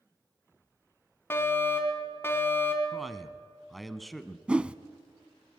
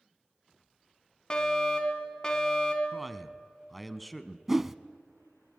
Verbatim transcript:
I am. I am certain.